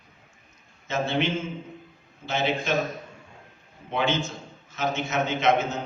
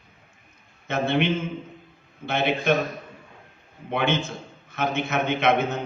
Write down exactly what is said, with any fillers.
या नवीन डायरेक्टर बॉडीचं हार्दिक हार्दिक अभिनंदन.